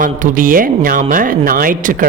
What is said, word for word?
துதியை நாம் ஞாயிற்றுக்கிழமை